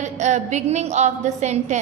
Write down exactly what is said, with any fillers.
uh, beginning of the sentence.